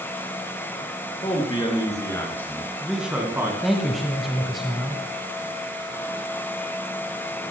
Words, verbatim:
Don't be uneasy, Auntie. We shall find. Thank you, she answered with a smile.